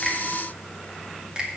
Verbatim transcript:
(no speech)